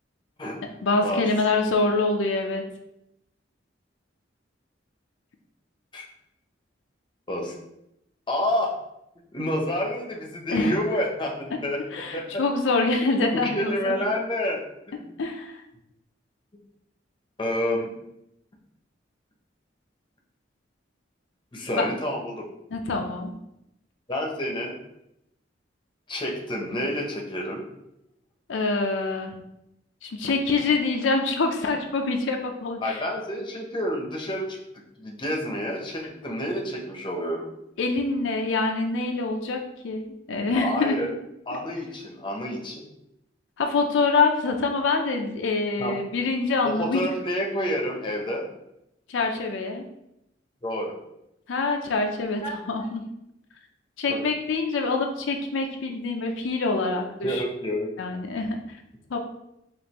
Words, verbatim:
Bazı kelimeler zorlu oluyor, evet. Olsun. Aa! Nazar değdi. Bizi deniyor bu herhalde. Çok zor Bu geldi nazara. kelimeler ne? Eee, bir Ba- saniye, tamam, buldum. Ha, tamam. Ben seni çektim. Neyle çekerim? Ee, Şimdi çekici diyeceğim, çok saçma bir cevap olur. Ay, ben seni çekiyorum. Dışarı çıktık gezmeye. Çektim. Neyle çekmiş oluyorum? Elinle, yani neyle olacak ki? Ee, Hayır. Anı için. Anı için. Ha, fotoğrafsa tamam, ben de Tamam. e, birinci O anlamıyla fotoğrafı neye koyarım evde? çerçeveye. Doğru. Ha, çerçeve tamam. Çekmek deyince alıp çekmek bildiğim bir fiil olarak düşün. Yok yok. Yani top